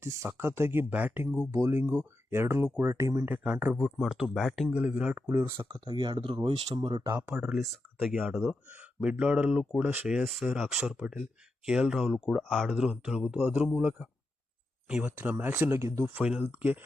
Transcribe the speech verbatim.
ಅತಿ ಸಖತ್ತಾಗಿ batting bowling ಎರಡರಲ್ಲೂ ಕೂಡ ಟೀಮ್ ಇಂಡಿಯಾ ಕಾಂಟ್ರಿಬ್ಯೂಟ್ ಮಾಡ್ತು. ಬ್ಯಾಟಿಂಗಲ್ಲಿ ವಿರಾಟ್ ಕೊಹ್ಲಿ ಅವರು ಸಖತ್ತಾಗಿ ಆಡಿದ್ರು, ರೋಹಿತ್ ಶರ್ಮಾ ಅವರು ಟಾಪ್ ಆರ್ಡರಲ್ಲಿ ಸಖತ್ತಾಗಿ ಆಡಿದ್ರು. ಮಿಡ್ಲ್ ಆರ್ಡರಲ್ಲೂ ಕೂಡ ಶ್ರೇಯಸ್ ಅಯ್ಯರ್, ಅಕ್ಷರ್ ಪಟೇಲ್, ಕೆ ಎಲ್ ರಾಹುಲ್ ಕೂಡ ಆಡಿದ್ರು ಅಂತ ಹೇಳ್ಬೋದು. ಅದ್ರ ಮೂಲಕ ಇವತ್ತಿನ ಮ್ಯಾಚನ್ನು ಗೆದ್ದು ಫೈನಲ್ಗೆ